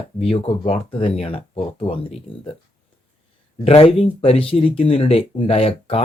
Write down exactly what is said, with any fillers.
വിയോഗ വാർത്ത തന്നെയാണ് പുറത്തു വന്നിരിക്കുന്നത്. ഡ്രൈവിംഗ് പരിശീലിക്കുന്നതിനിടെ ഉണ്ടായ കാർ